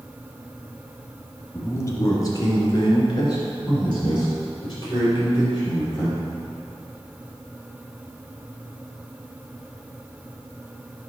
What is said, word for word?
Most words came with an intense earnestness which carried conviction with them.